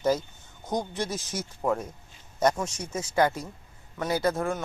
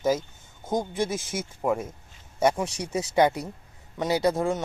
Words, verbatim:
দিকটায় খুব যদি শীত পড়ে, এখন শীতের স্টার্টিং, মানে এটা ধরুন